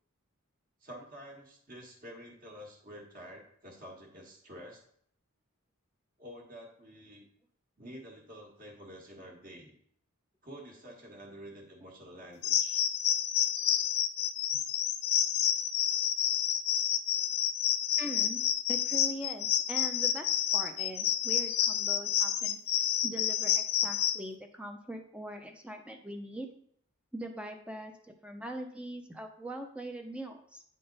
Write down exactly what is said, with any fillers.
Sometimes these memories tell us we're tired, nostalgic, and stressed, or that we need a little thankfulness in our day. Food is such an underrated emotional language. Mm, it really is. And the best part is weird combos often deliver exactly the comfort or excitement we need. The bypass the formalities of well plated meals.